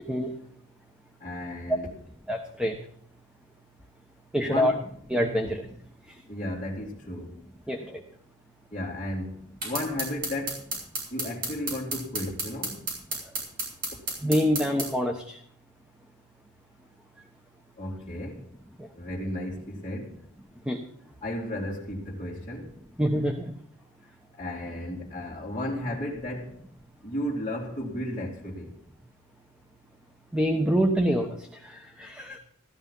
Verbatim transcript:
Hmm. and That's great. You should one not be adventurous. yeah, that is true. Yes, right. Yeah, and one habit that you actually want to quit, you know. Being damn honest. Okay, Yeah. very nicely said. Hmm. I would rather skip the question. And uh, one habit that you would love to build actually. Being brutally honest.